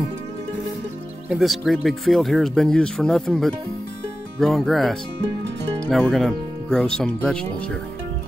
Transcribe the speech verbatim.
And this great big field here has been used for nothing but growing grass. Now we're gonna grow some vegetables here.